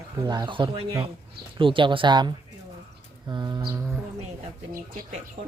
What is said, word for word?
หลายคนเนาะลูกเจ้าก็สามพ่อแม่ก็เป็นเจ็ดแปดคน